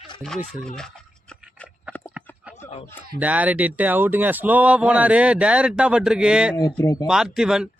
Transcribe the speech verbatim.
Direct hit அவுட்டுங்க. ஸ்லோவா போனாரு, டைரக்டா பட்டிருக்கு. பார்த்திபன்